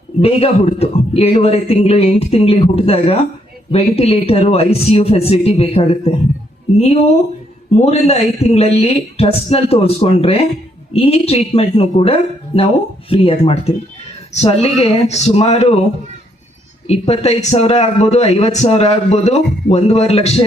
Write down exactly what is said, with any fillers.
ಬೇಗ ಹುಡ್ತು. ಏಳುವರೆ ತಿಂಗಳು ಎಂಟು ತಿಂಗಳಿಗೆ ಹುಟ್ಟಿದಾಗ ventilator I C you facility ಬೇಕಾಗುತ್ತೆ. ನೀವು ಮೂರಿಂದ ಐದು ತಿಂಗಳಲ್ಲಿ ಟ್ರಸ್ಟ್ನಲ್ಲಿ ತೋರಿಸ್ಕೊಂಡ್ರೆ ಈ ಟ್ರೀಟ್ಮೆಂಟ್ನು ಕೂಡ ನಾವು ಫ್ರೀಯಾಗಿ ಮಾಡ್ತೀವಿ. ಸೊ ಅಲ್ಲಿಗೆ ಸುಮಾರು ಇಪ್ಪತ್ತೈದು ಸಾವಿರ ಆಗ್ಬೋದು, ಐವತ್ತು ಸಾವಿರ ಆಗ್ಬೋದು, ಒಂದೂವರೆ ಲಕ್ಷ